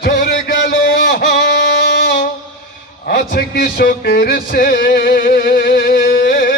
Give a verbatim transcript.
ঝরে গেল আহা আছে কি শোকের সে